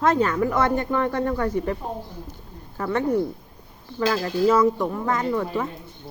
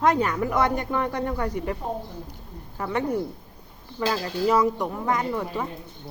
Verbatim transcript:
พ่อหยามันอ่อนจักน้อยก่อนจังค่อยสิไปถ้ามันฝรั่งก็สิย่องตมบ้านโลดตัว